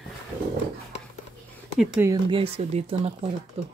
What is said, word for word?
Ito yun guys, so dito na kwarto.